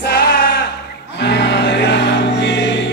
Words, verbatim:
사랑이